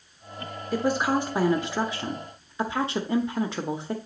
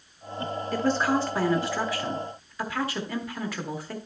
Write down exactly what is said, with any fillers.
It was caused by an obstruction, a patch of impenetrable thickness.